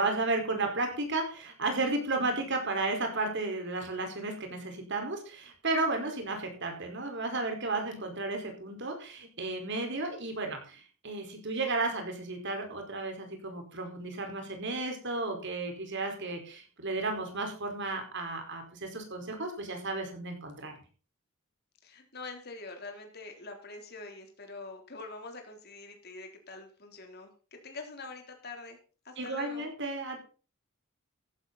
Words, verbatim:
Vas a ver con la práctica, a ser diplomática para esa parte de las relaciones que necesitamos, pero bueno, sin afectarte, ¿no? Vas a ver que vas a encontrar ese punto, eh, medio y bueno, eh, si tú llegaras a necesitar otra vez así como profundizar más en esto, o que quisieras que le diéramos más forma a a, pues, estos consejos, pues ya sabes dónde encontrarme. No, en serio, realmente lo aprecio y espero que volvamos a coincidir y te diré qué tal funcionó. Que tengas una bonita tarde. Hasta luego. Igualmente, a